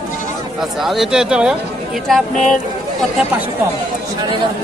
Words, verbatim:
আচ্ছা, আর এটা এটা ভাইয়া এটা আপনার কত পাঁচশো কম সাড়ে এগারো।